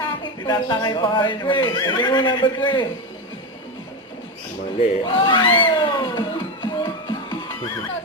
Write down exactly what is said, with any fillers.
Tinatangay pa nga yun. Hindi mo number three. Mali.